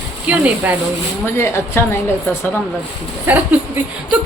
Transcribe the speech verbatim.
क्यों नहीं पहनोगी? मुझे अच्छा नहीं लगता, शर्म लगती है। शर्म लगती तो